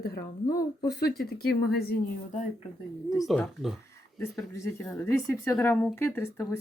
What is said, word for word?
грам. Ну, по суті, такі в магазині його, да, і продають. Десь ну, так, так. Да. Десь приблизительно двісті п'ятдесят грам муки, триста вісімдесят